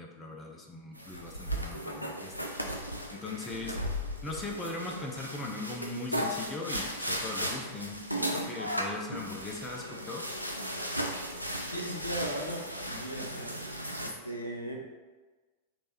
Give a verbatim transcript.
La verdad es un plus bastante bueno para la fiesta. Entonces, no sé, podremos pensar como en algo muy sencillo y que a todos les guste. Yo creo que podría ser hamburguesas, hot dog. Sí, sí, claro, este,